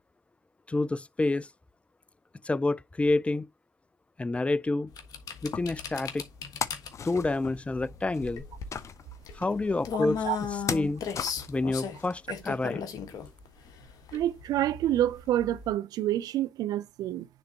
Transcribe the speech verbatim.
through the space. It's about creating a narrative within a static two dimensional rectangle. How do you approach the Toma scene tres. when No you sé. first Esto es para la arrive? sincro. I try to look for the punctuation in a scene.